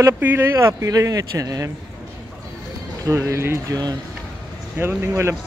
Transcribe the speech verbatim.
Wala pila yung, ah, pila yung H and M. True Religion. Meron ding walang